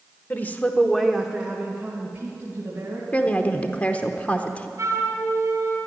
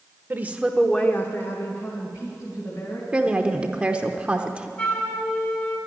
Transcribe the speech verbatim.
Could he slip away after having come and peeped into the barrack? Surely I didn't declare so positive.